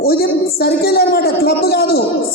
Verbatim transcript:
ఇది సర్కిల్ అనమాట, క్లబ్ కాదు.